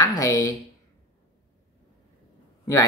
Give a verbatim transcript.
thì như vậy